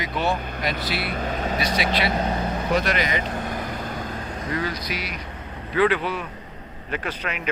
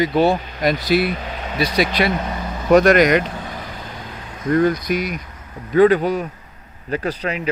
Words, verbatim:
We go and see this section. Further ahead, we will see beautiful Lacustrine